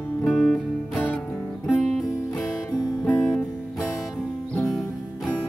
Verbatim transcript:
(no speech)